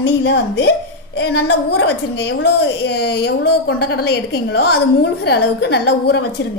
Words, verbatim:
தண்ணியில் வந்து நல்லா ஊற வச்சுருங்க. எவ்வளோ எவ்வளோ கொண்டக்கடலை எடுக்கீங்களோ அது மூழ்கிற அளவுக்கு நல்லா ஊற வச்சுருங்க.